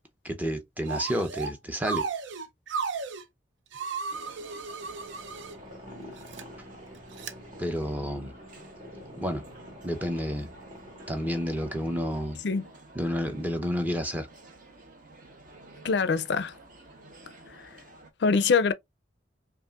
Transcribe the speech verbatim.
que te, te nació, te, te sale. Pero bueno, depende también de lo que uno, sí. de, uno de lo que uno quiera hacer. Claro está. Fabricio,